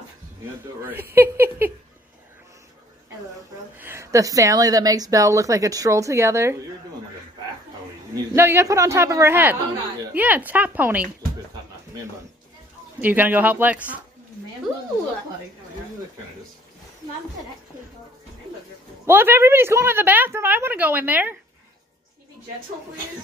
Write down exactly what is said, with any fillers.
You gotta do it right. Hello, bro. The family that makes Belle look like a troll together. Well, you're doing like a back pony. You no, you gotta put it on top of her head. Yeah. yeah, top pony. Top man bun. Are you gonna go help Lex? Man bun look like. Mom said actually help. Well, if everybody's going in the bathroom, I want to go in there. Can you be gentle, please?